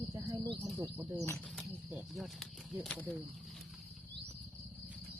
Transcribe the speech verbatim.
ที่จะให้ลูกมันดกกว่าเดิมให้แตกยอดเยอะกว่าเดิม